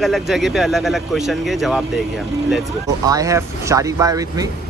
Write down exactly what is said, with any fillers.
अलग जगह पे अलग अलग क्वेश्चन के जवाब देंगे हम। Let's go. I have Shariq भाई विथ मी।